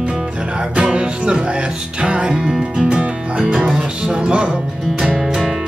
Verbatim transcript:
than I was the last time I brought some up.